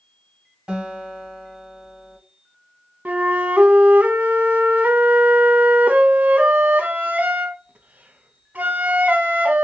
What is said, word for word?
(no speech)